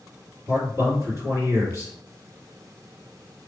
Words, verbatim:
Park bum for twenty years.